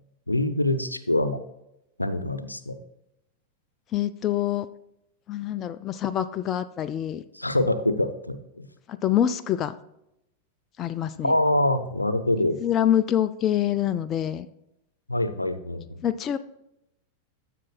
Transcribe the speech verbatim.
メイプルチックは何なんですか？えっと、まあ、なんだろう、まあ、砂漠があったり、砂漠があったり。あとモスクがありますあね。あ、なるほイスど。ラム教系なので、はいはいはい。だ中